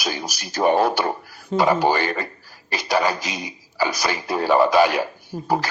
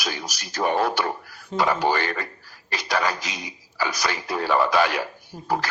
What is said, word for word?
de un sitio a otro uh-huh. para poder estar allí al frente de la batalla, uh-huh. porque